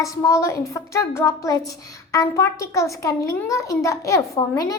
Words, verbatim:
Smaller infected droplets and particles can linger in the air for minutes